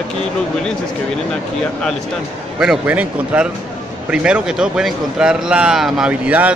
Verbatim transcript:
Aquí los huilenses que vienen aquí al stand. Bueno, pueden encontrar, primero que todo pueden encontrar la amabilidad,